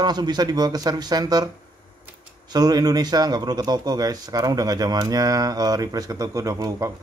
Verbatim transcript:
langsung bisa dibawa ke service center seluruh Indonesia, nggak perlu ke toko guys. Sekarang udah nggak zamannya uh, replace ke toko, udah perlu